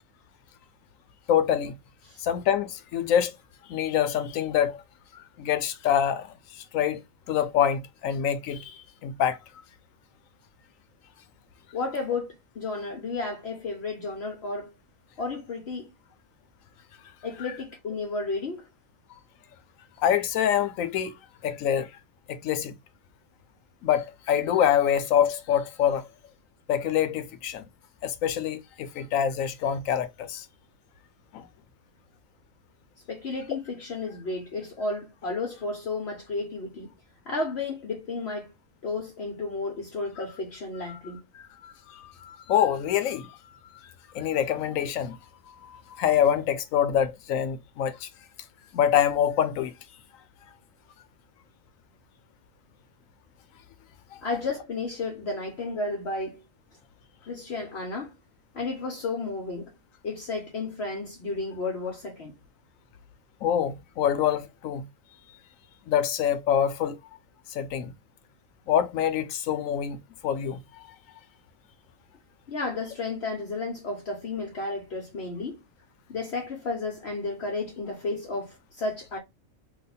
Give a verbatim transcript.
Totally. Sometimes you just need uh, something that gets uh, straight to the point and make it impact. What about genre? Do you have a favorite genre or are you pretty eclectic in your reading? I'd say I'm pretty eclair- eclectic, but I do have a soft spot for speculative fiction, especially if it has a strong characters. Speculating fiction is great. It's all allows for so much creativity. I have been dipping my toes into more historical fiction lately. Oh, really? Any recommendation? I haven't explored that genre much, but I am open to it. I just finished The Nightingale by Christian Anna and it was so moving. It's set in France during World War two. Oh, World War Two. That's a powerful setting. What made it so moving for you? Yeah, the strength and resilience of the female characters mainly, their sacrifices and their courage in the face of such